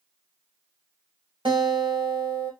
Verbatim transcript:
(no speech)